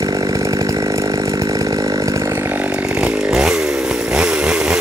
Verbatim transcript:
(no speech)